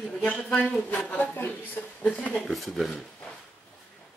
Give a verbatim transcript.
Я позвоню. До свидания. До свидания.